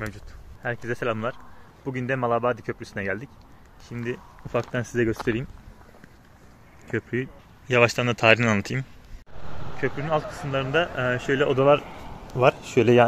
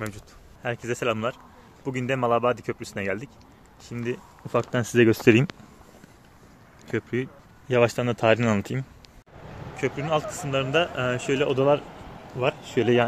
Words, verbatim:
mevcut. Herkese selamlar. Bugün de Malabadi Köprüsü'ne geldik. Şimdi ufaktan size göstereyim köprüyü. Yavaştan da tarihini anlatayım. Köprünün alt kısımlarında şöyle odalar var. Şöyle